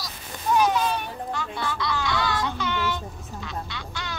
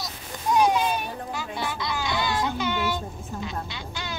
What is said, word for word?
Dalawang bracelet. Isang bracelet, isang bangle.